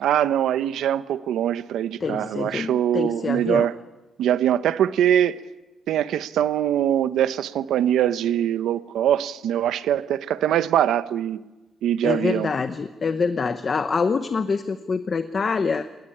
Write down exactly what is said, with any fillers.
Ah, não, aí já é um pouco longe para ir de Tem que carro. Eu ser de tem que acho ser melhor avião. de avião, até porque tem a questão dessas companhias de low cost, né? Eu acho que até fica até mais barato ir, ir de É avião. verdade, é verdade. A a última vez que eu fui pra Itália